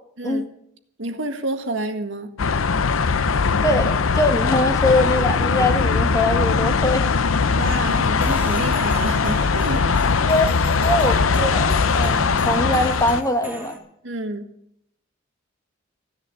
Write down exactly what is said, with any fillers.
嗯，你会说荷兰语吗？对，就你刚刚说的那两个意大利语跟荷兰语我都会。哇，你真的好厉害啊！因为因为我不是嗯从意大利搬过来的嘛，嗯